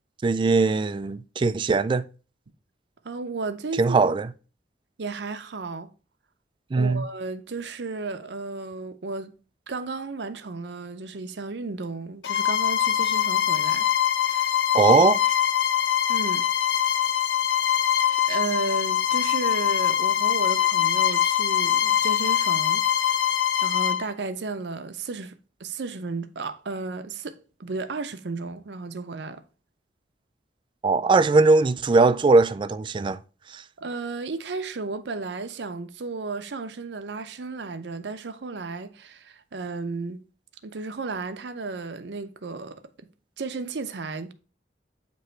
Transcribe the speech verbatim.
最近挺闲的，啊，我最挺好近的。也还好，我嗯，就是呃，我刚刚完成了就是一项运动，就是刚刚去健身房回来。哦，嗯，呃，就是我和我的朋友去健身房，然后大概健了四十四十分钟啊，呃，四不对，二十分钟，然后就回来了。哦，二十分钟，你主要做了什么东西呢？呃，一开始我本来想做上身的拉伸来着，但是后来，嗯，就是后来他的那个健身器材